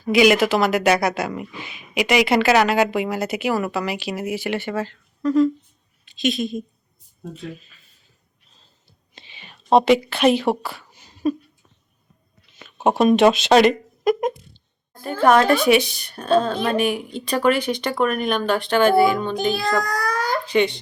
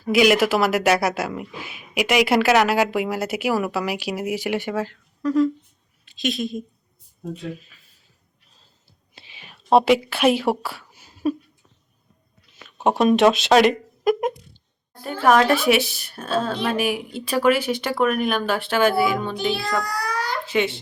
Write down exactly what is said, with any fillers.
গেলে তো তোমাদের দেখাতে আমি। এটা এখানকার রানাঘাট বইমেলা থেকে অনুপমায় কিনে দিয়েছিল সেবার। হি হি হি। অপেক্ষাই হোক কখন জ্বর সারে। রাতের খাওয়াটা শেষ, মানে ইচ্ছা করে শেষটা করে নিলাম, দশটা বাজে, এর মধ্যেই সব শেষ।